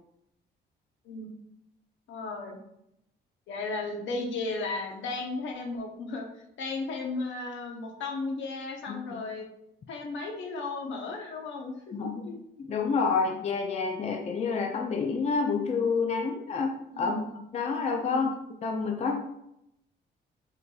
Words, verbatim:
Ừm. Ờ, vậy là đi về là đan thêm một đan thêm ờ, một tông da xong rồi thêm mấy ký lô mỡ nữa đúng không? Đúng rồi, và và và kiểu như là tắm biển á, buổi trưa nắng á, ở Ừ. đó đâu có đâu mình có